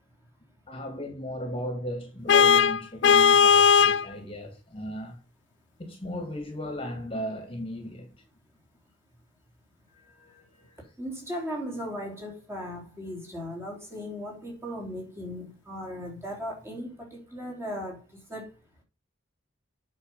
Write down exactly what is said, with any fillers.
I have been more about just browsing Instagram for recipes ideas. Uh, it's more visual and uh, immediate. Instagram is a vital fa- feast. I love seeing what people are making. Or there are any particular uh, dessert